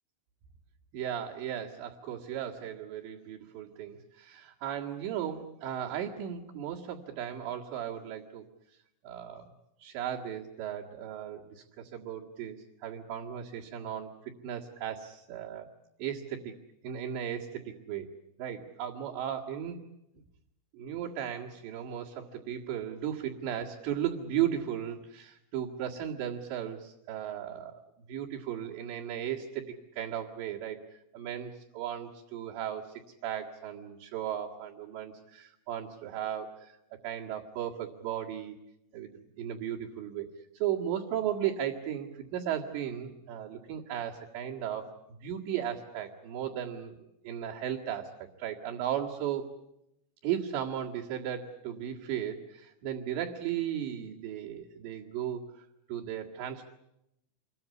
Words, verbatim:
Yeah, yes, of course, you have said very beautiful things. And you know, uh, I think most of the time, also, I would like to uh, share this that uh, discuss about this having conversation on fitness as uh, aesthetic in in a aesthetic way, right? Uh, mo- uh, in newer times, you know, most of the people do fitness to look beautiful, to present themselves uh, beautiful in, in a aesthetic kind of way, right? A man wants to have six packs and show off, and women wants to have a kind of perfect body with in a beautiful way. So most probably I think fitness has been uh, looking as a kind of beauty aspect more than in a health aspect, right? And also, if someone decided to be fit, then directly they they go to their